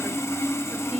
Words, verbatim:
(no speech)